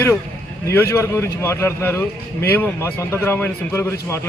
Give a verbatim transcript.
మీరు నియోజకవర్గం గురించి మాట్లాడుతున్నారు, మేము మా సొంత గ్రామమైన సింకోల గురించి మాట్లాడుతున్నారు.